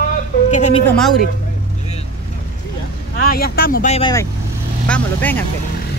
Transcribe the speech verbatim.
¿Qué se me hizo Mauri? Ah, ya estamos, vaya, vaya, vaya. Vámonos, vénganse.